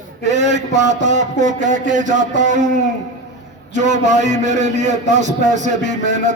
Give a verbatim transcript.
एक बात आपको कह के जाता हूं, जो भाई मेरे लिए दस पैसे भी मेहनत